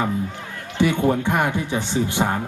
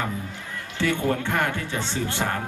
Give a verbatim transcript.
ที่ควรค่าที่จะสืบสาน